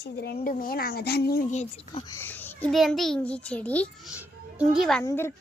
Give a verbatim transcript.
இது ரெண்டுமே நாங்கள் தான் நியூ வச்சுருக்கோம். இது வந்து இஞ்சி செடி. இஞ்சி வந்துரு